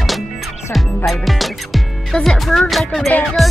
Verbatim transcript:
certain viruses. Does it hurt like a regular